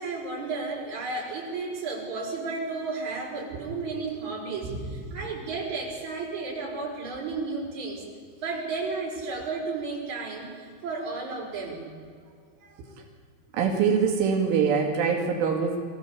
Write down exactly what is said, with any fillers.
I wonder uh, if it's uh, possible to have too many hobbies. I get excited about learning new things, but then I struggle to make time for all of them. I feel the same way. I've tried photography